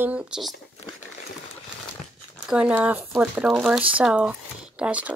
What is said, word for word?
I'm just gonna flip it over so you guys don't